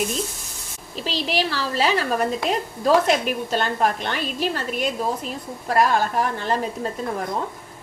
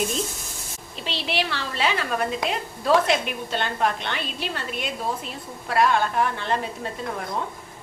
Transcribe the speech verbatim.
இப்போ இதே மாவில் நம்ம வந்துட்டு தோசை எப்படி ஊற்றலான்னு பார்க்கலாம். இட்லி மாதிரியே தோசையும் சூப்பராக அழகாக நல்லா மெத்து மெத்துன்னு வரும்.